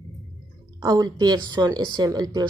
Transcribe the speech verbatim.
أو البيرسون اسم البيرسون